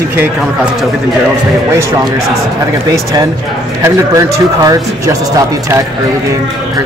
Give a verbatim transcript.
K Kamikaze tokens in general just make it way stronger, since having a base ten, having to burn two cards just to stop the attack early game